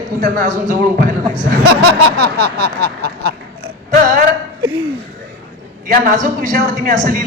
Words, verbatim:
तू त्यांना अजून जवळून पाहिलं नाही. तर या नाजूक विषयावरती मी असं लिहिलं